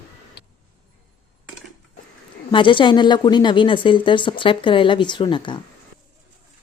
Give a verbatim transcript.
माझ्या चॅनलला कुणी नवीन असेल तर सबस्क्राईब करायला विसरू नका.